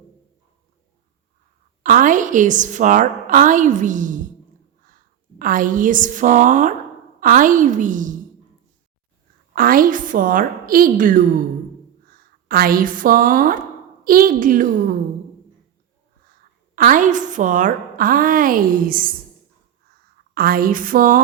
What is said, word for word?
I is for ivy. I is for ivy. I for igloo. I for igloo. I for ice. I for